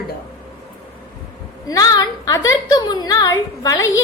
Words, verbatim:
நான் அதற்கு முன்னால் வலையை